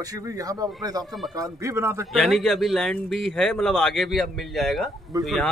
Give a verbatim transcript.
भी यहाँ पे आप अपने हिसाब से मकान भी बना सकते हैं। यानी कि अभी लैंड भी है, मतलब आगे भी अब मिल जाएगा। तो यहाँ